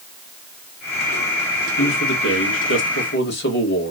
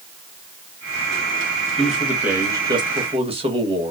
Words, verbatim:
News for the day just before the Civil War.